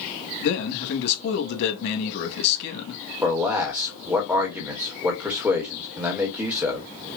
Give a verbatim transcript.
Then, having despoiled the dead man-eater of his skin... For alas, what arguments, what persuasions can I make use of